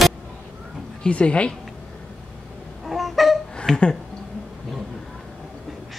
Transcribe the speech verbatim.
He say hey.